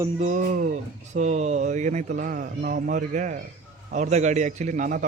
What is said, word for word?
ಒಂದು ಸೊ ಏನಾಯ್ತಲ್ಲ ನಾವು ಅಮ್ಮವ್ರಿಗೆ ಅವ್ರದ್ದೇ ಗಾಡಿ ಆ್ಯಕ್ಚುಲಿ ನಾನು